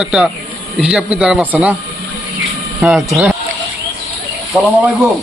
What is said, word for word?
একটা হিসাব কিতাব আছে না? হ্যাঁ, আসসালামু আলাইকুম।